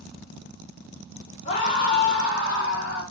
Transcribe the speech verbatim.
(no speech)